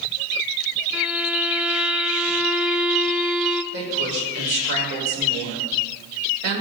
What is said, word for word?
They pushed and scrambled some more.